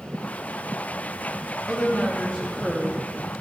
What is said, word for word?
Other matters occurred